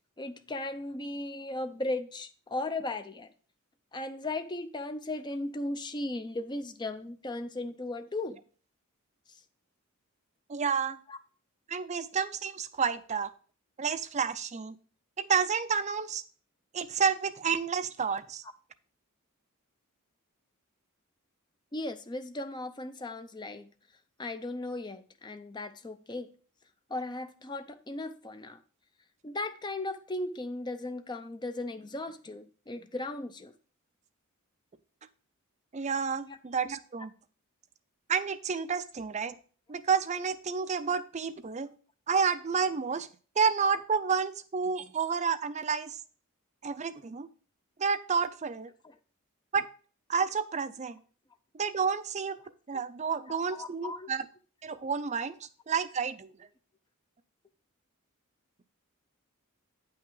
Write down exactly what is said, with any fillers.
It can be a bridge or a barrier. Anxiety turns it into shield, wisdom turns into a tool. Yeah, and wisdom seems quieter, less flashy. It doesn't announce itself with endless thoughts. Yes, wisdom often sounds like, I don't know yet, and that's okay. Or I have thought enough for now. That kind of thinking doesn't come, doesn't exhaust you, it grounds you. Yeah, that's true. And it's interesting, right? Because when I think about people I admire most, they are not the ones who overanalyze everything. They are thoughtful, but also present. They don't see uh, don't, don't seem trapped in their own minds like I do.